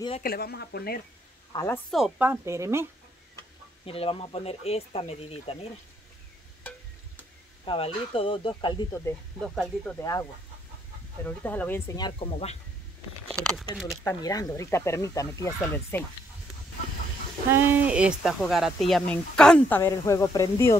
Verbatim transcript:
medida que le vamos a poner a la sopa, espéreme. Mire, le vamos a poner esta medidita, mire. Cabalito, dos, dos calditos de, dos calditos de agua. Pero ahorita se lo voy a enseñar cómo va. Porque usted no lo está mirando. Ahorita permítame que ya se lo enseñe. Ay, esta jugaratilla me encanta ver el juego prendido.